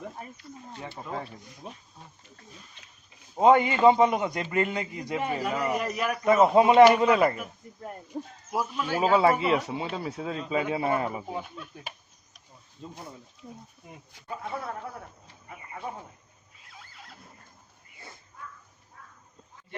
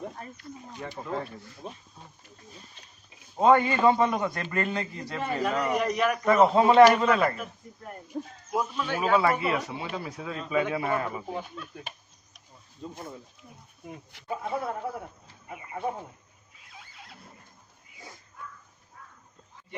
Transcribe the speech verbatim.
অ ই গম পালো জেব্ৰিল নে কি জেব্ৰিল তাক অসমলৈ আহিবলৈ লাগে মোৰ লগত লাগি আছে মই এটা মেছেজৰ ৰিপ্লাই দিয়া নাই অলপ জুম ফলো আগৰ আগৰ আগৰ আগৰ